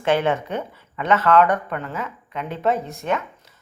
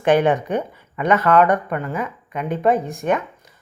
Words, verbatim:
கையில் இருக்குது. நல்லா ஹார்ட் ஒர்க் பண்ணுங்கள், கண்டிப்பாக ஈஸியாக